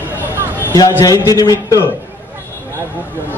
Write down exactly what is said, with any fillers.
या जयंती निमित्त